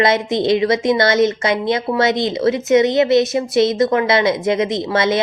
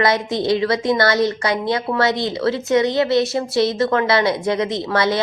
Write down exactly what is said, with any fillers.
തൊള്ളായിരത്തി എഴുപത്തിനാലിൽ കന്യാകുമാരിയിൽ ഒരു ചെറിയ വേഷം ചെയ്തുകൊണ്ടാണ് ജഗതി മലയാള